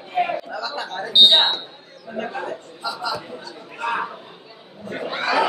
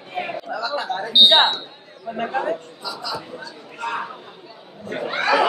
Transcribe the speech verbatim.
Ya.